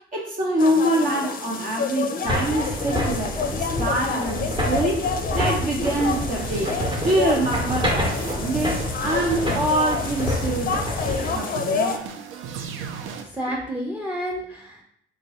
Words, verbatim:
It's a yoga land on every tiny spaces at the start of the story that begins the day. Do you remember that Monday and all things to Exactly, and